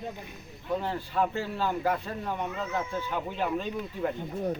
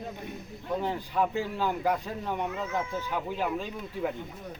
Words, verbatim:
সাপের নাম গাছের নাম আমরা যাতে সাপুই আমরাই বলতে পারি।